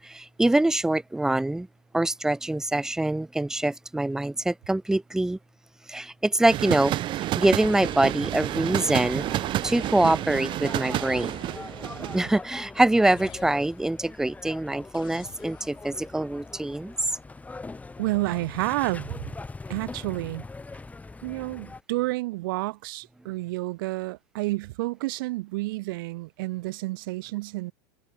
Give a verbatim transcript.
Even a short run or stretching session can shift my mindset completely. It's like, you know, giving my body a reason to cooperate with my brain. Have you ever tried integrating mindfulness into physical routines? Well, I have actually. You know, during walks or yoga, I focus on breathing and the sensations in.